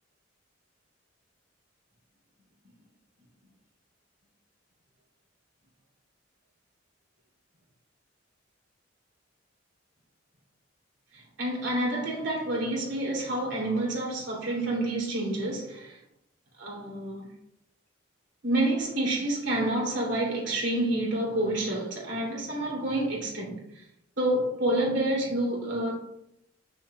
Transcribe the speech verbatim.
And another thing that worries me is how animals are suffering from these changes. Uh, Many species cannot survive extreme heat or cold shirts, and some are going extinct. So, polar bears lo- uh,